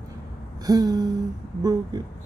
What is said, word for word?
Broke it.